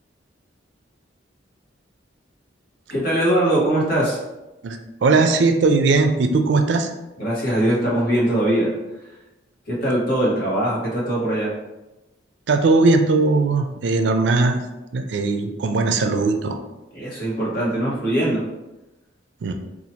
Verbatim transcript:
¿Qué tal, Eduardo? ¿Cómo estás? Hola, sí, estoy bien. ¿Y tú cómo estás? Gracias a Dios estamos bien todavía. ¿Qué tal todo el trabajo? ¿Qué tal todo por allá? Está todo bien, todo eh, normal, eh, con buena salud y todo. Eso es importante, ¿no? Fluyendo. Mm.